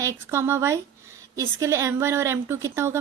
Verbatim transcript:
x comma Y, इसके लिए M one और एम टू कितना होगा